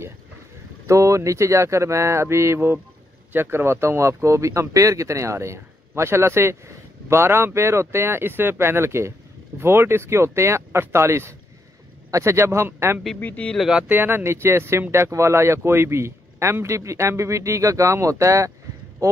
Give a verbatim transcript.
है। तो नीचे जाकर मैं अभी वो चेक करवाता हूँ आपको भी एम्पेयर कितने आ रहे हैं। माशाल्लाह से बारह एम्पेयर होते हैं इस पैनल के, वोल्ट इसके होते हैं अड़तालीस। अच्छा, जब हम एम पी पी टी लगाते हैं ना नीचे सिमटेक वाला या कोई भी एम पी पी टी का काम होता है